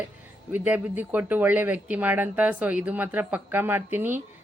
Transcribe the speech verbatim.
ವಿದ್ಯಾಬುದ್ಧಿ ಕೊಟ್ಟು ಒಳ್ಳೆ ವ್ಯಕ್ತಿ ಮಾಡಂತ. ಸೊ ಇದು ಮಾತ್ರ ಪಕ್ಕಾ ಮಾಡ್ತೀನಿ.